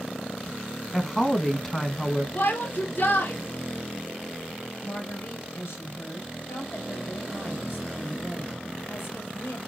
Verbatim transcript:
At holiday time, however... Why won't you die? Marguerite, as she heard, felt that her good heart was going dead, as if wind